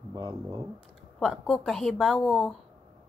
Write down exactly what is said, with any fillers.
Balo. Wa ko kahibawo.